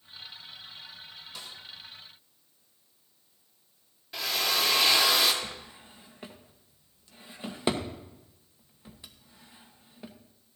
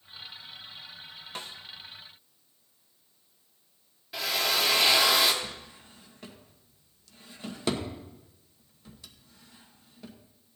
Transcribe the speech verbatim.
(no speech)